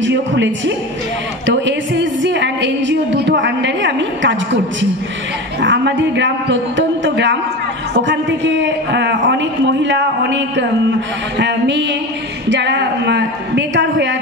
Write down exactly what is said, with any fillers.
NGO খুলেছি। তো SSG and NGO দুটো আন্ডারে আমি কাজ করছি। আমাদের গ্রাম প্রত্যন্ত গ্রাম, ওখান থেকে অনেক মহিলা, অনেক মেয়ে যারা বেকার হয়ে